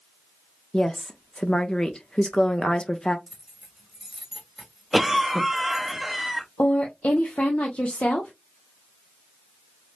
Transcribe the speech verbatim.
Yes, said Marguerite, whose glowing eyes were fast. Or any friend like yourself?